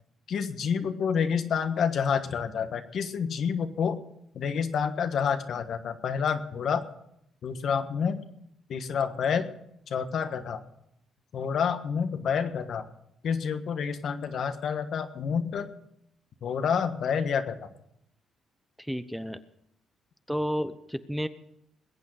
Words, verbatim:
किस जीव को रेगिस्तान का जहाज कहा जाता है? किस जीव को रेगिस्तान का जहाज कहा जाता है? पहला घोड़ा, दूसरा ऊंट, तीसरा बैल, चौथा गधा। घोड़ा, ऊंट, बैल, गधा। किस जीव को रेगिस्तान का जहाज कहा जाता है? ऊंट, घोड़ा, बैल या गधा। ठीक है, तो जितने